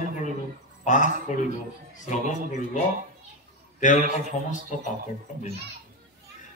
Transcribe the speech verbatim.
পাপ কৰিব, শ্ৰৱণ কৰিব, তেওঁলোকৰ সমস্ত পাপৰ বিনাশ।